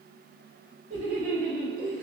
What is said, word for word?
(no speech)